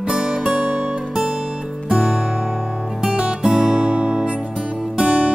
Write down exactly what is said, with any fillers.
(no speech)